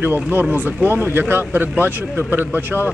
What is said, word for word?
В норму закону, яка передбачала